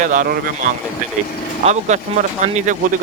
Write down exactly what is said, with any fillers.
हज़ारों रुपये मांग लेते थे। अब कस्टमर आसानी से खुद